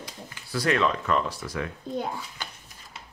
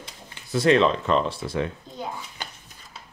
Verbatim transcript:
Does he like cars, does he? Yeah.